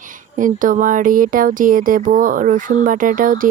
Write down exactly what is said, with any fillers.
তোমার ইয়েটাও দিয়ে দেব, রসুন বাটাটাও দিয়ে